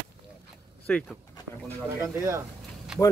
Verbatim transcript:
Sisto. ¿La cantidad?